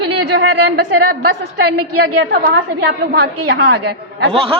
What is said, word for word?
के लिए जो है रैन बसेरा बस स्टैंड में किया गया था, वहाँ से भी आप लोग भाग के यहाँ आ गए। वहाँ